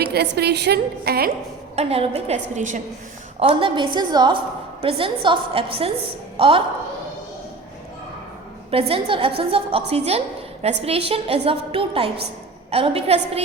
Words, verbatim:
respiration and anaerobic respiration on the basis of presence of absence or presence or absence of oxygen. Respiration is of two types: aerobic respiration